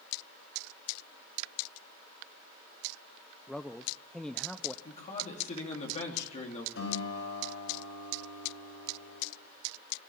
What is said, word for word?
Ruggles hanging halfway. We caught it sitting on the bench during the...